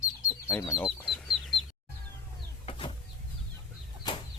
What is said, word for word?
Ay, manok.